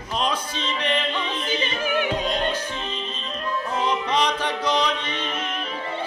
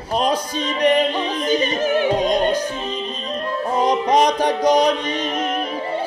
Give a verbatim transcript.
En Sibérie, en Chili, en Patagonie.